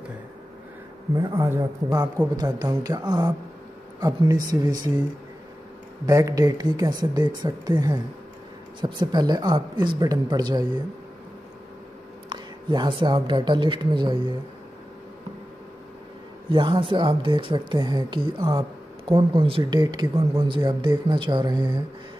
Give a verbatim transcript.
मैं आज आपको आपको बताता हूँ कि आप अपनी सीवीसी बैक डेट की कैसे देख सकते हैं। सबसे पहले आप इस बटन पर जाइए, यहाँ से आप डाटा लिस्ट में जाइए। यहाँ से आप देख सकते हैं कि आप कौन कौन सी डेट की कौन कौन सी आप देखना चाह रहे हैं।